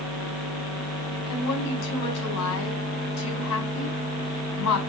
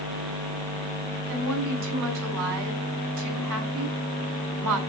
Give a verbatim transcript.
Can one be too much alive, too happy? Mom.